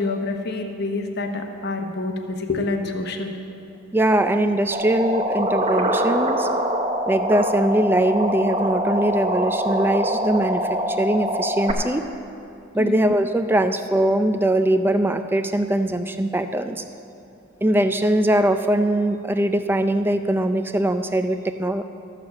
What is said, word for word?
geography in ways that are both physical and social. Yeah, and industrial interventions like the assembly line, they have not only revolutionized the manufacturing efficiency, but they have also transformed the labor markets and consumption patterns. Inventions are often redefining the economics alongside with technology.